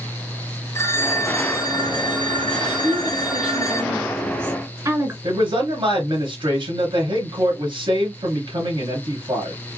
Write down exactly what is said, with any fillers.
These expressions are ambiguous. Alex, it was under my administration that the Hague Court was saved from becoming an empty fart.